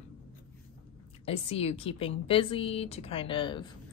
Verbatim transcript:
I see you keeping busy to kind of